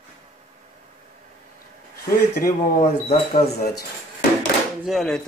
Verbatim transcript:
Что и требовалось доказать. Взяли